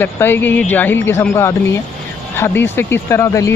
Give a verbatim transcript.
लगता है कि ये जाहिल किस्म का आदमी है। हदीस से किस तरह दलील